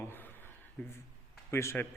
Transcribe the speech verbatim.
Пише